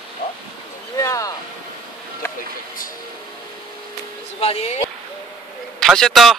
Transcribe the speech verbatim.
啊？怎么样？这回可不吃。没事吧你？他先到。